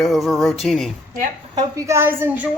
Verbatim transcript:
over rotini. Yep. Hope you guys enjoy.